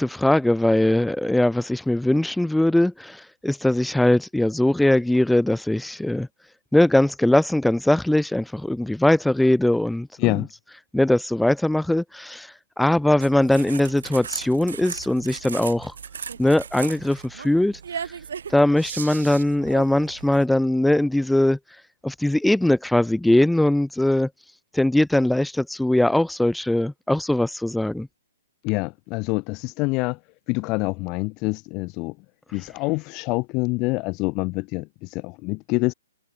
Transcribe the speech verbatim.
gute Frage, weil, ja, was ich mir wünschen würde, ist, dass ich halt, ja, so reagiere, dass ich, äh, ne, ganz gelassen, ganz sachlich einfach irgendwie weiterrede und Ja. und, ne, das so weitermache. Aber wenn man dann in der Situation ist und sich dann auch, ne, angegriffen fühlt, da möchte man dann ja manchmal dann, ne, in diese auf diese Ebene quasi gehen und, äh, tendiert dann leicht dazu, ja auch solche auch so was zu sagen. Ja, also das ist dann ja, wie du grade auch meintest, äh, so dieses Aufschaukelnde, also man wird ja bisschen auch mitgerissen.